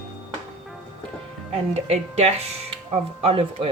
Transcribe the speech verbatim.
and a dash of olive oil.